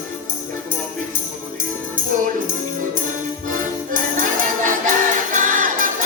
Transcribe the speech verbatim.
(no speech)